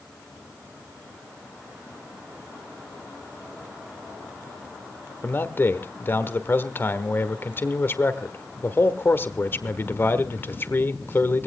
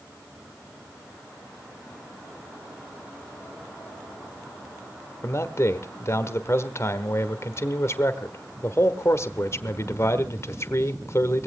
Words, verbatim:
From that date down to the present time we have a continuous record, the whole course of which may be divided into three clearly